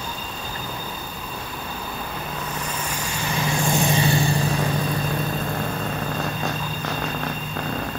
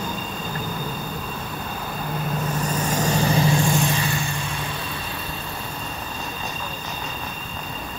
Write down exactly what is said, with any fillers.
(no speech)